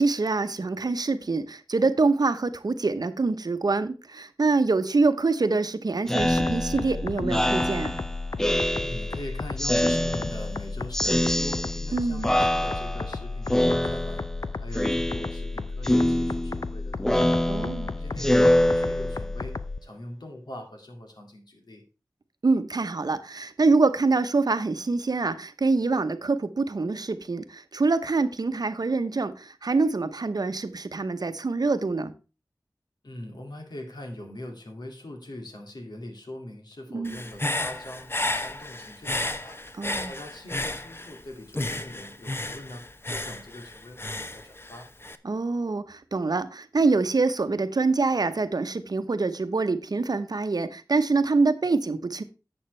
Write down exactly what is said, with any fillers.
其实啊，喜欢看视频，觉得动画和图解呢更直观。那有趣又科学的食品安全视频系列，你有没有推荐啊？你可以看优视频的每周食谱，今天相关的这个食品还有食品科学技术手绘的动画，常用动画和生活场景举例。嗯，太好了。那如果看到说法很新鲜啊，跟以往的科普不同的视频，除了看平台和认证，还能怎么判断是不是他们在蹭热度呢？嗯，我们还可以看有没有权威数据、详细原理说明，是否用了夸张或煽动情绪的表达。查到契约出处，对比出内容有讨论呢，就等这个权威朋友再转发。哦，懂了。那有些所谓的专家呀，在短视频或者直播里频繁发言，但是呢，他们的背景不清